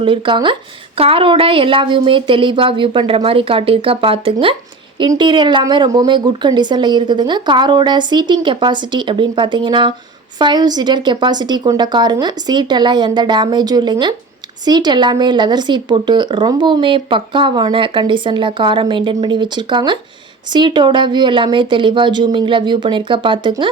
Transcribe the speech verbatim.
சொல்லியிருக்காங்க. காரோட எல்லா வியூமே தெளிவாக வியூ பண்ணுற மாதிரி காட்டியிருக்கா பார்த்துங்க. இன்டீரியர் எல்லாமே ரொம்பவுமே குட் கண்டிஷனில் இருக்குதுங்க. காரோட சீட்டிங் கெப்பாசிட்டி அப்படின்னு பார்த்தீங்கன்னா ஃபைவ் சீட்டர் கெப்பாசிட்டி கொண்ட காருங்க. சீட்டெல்லாம் எந்த டேமேஜும் இல்லைங்க. சீட் எல்லாமே லெதர் சீட் போட்டு ரொம்பவுமே பக்காவான கண்டிஷனில் காரை மெயின்டைன் பண்ணி வச்சுருக்காங்க. சீட்டோட வியூ எல்லாமே தெளிவாக ஜூமிங்கில் வியூ பண்ணியிருக்கா பார்த்துக்குங்க.